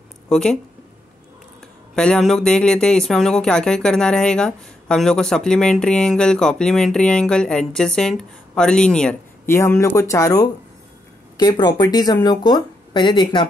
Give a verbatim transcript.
Okay, पहले हम लोग देख लेते हैं इसमें हम लोग को क्या क्या करना रहेगा। हम लोग को supplementary angle, complementary angle, adjacent और लीनियर, ये हम लोग को चारों के प्रॉपर्टीज़ हम लोग को पहले देखना